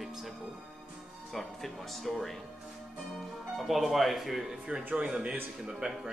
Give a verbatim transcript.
keep simple so I can fit my story in. Oh, by the way, if you if you're enjoying the music in the background.